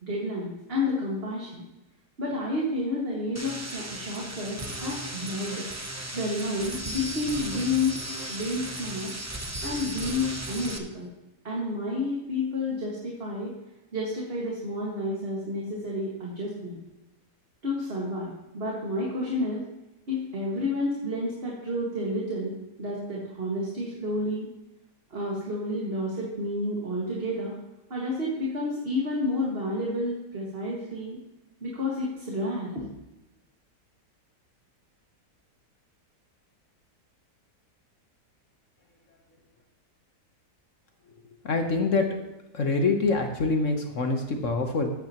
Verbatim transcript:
deadlines, and the compassion. But I feel the age of shor- shortcuts has died. The line between being being smart and being analytical. And my people justify justify the small noise as necessary adjustment to survive. But my question is, if everyone blends the truth a little, does that honesty slowly uh, slowly lose its meaning altogether, or does it becomes even more valuable precisely because it's rare? I think that rarity actually makes honesty powerful.